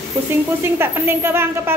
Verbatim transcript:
Pusing-pusing tak pening ke bang kepala?